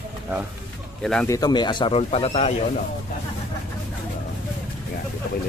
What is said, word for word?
Oh, kailangan dito may asarol pala tayo, no? Yan, dito ko